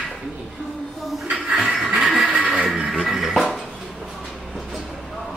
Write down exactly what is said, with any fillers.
I will